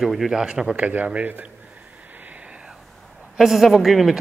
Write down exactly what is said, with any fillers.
gyógyulásnak a kegyelmét. Ez az evangéliumi